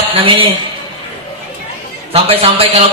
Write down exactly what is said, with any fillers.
Nah ini sampai-sampai kalau